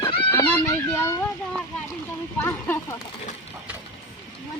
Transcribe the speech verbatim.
આમાં નહીં બેહવું હોય તો ગાડી તમે પાડો.